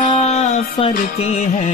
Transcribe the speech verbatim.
फर्क है।